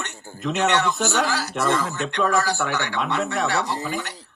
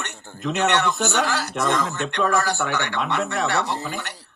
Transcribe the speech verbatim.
junior অফিসাররা যারা ওখানে ডেপ্লয়েড আছেন তারা এটা মানবেন না এবং ওখানে